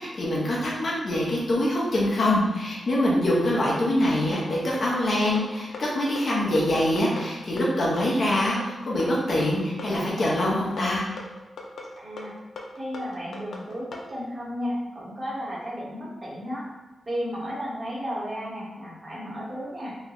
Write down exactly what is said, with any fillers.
Thì mình có thắc mắc về cái túi hút chân không? Nếu mình dùng cái loại túi này á, để cất áo len, cất mấy cái khăn dày dày á, thì lúc cần lấy ra á, có bị bất tiện hay là phải chờ lâu không ta? À, khi mà bạn dùng túi hút chân không nha, cũng có là cái điểm bất tiện đó. Vì mỗi lần lấy đồ ra nè là phải mở túi nè,